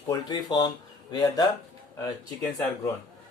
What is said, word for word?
poultry farm where the uh, chickens are grown.